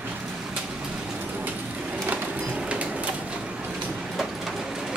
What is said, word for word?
(no speech)